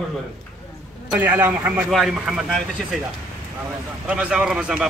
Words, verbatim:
صلي على محمد وآل محمد. هذا ايش سيدا؟ رمضان ورمضان.